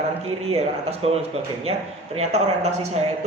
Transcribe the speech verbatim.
kanan kiri ya, atas bawah dan sebagainya. Ternyata orientasi saya itu